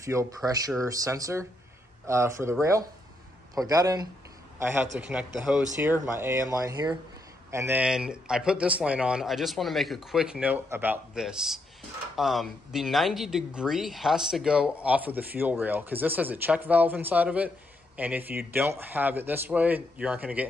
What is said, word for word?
fuel pressure sensor uh, for the rail. Plug that in. I have to connect the hose here, my A N line here. And then I put this line on. I just want to make a quick note about this. Um, the ninety degree has to go off of the fuel rail because this has a check valve inside of it. And if you don't have it this way, you aren't going to get